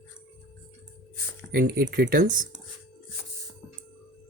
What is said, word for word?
and it returns